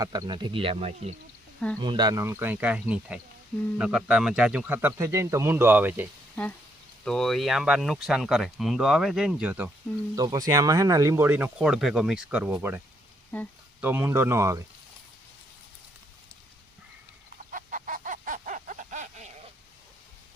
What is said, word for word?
ખાતરના ઢગલામાં એટલે મુંડાનો કઈ કાંઈ નહીં થાય નકરતા એમાં જાજુ ખાતર થઈ જાય ને તો મુંડો આવે જાય તો એ આંબાને નુકસાન કરે મુંડો આવે જાય ને જો તો તો પછી આમાં હે ને લીંબોડીનો ખોળ ભેગો મિક્સ કરવો પડે તો મુંડો ન આવે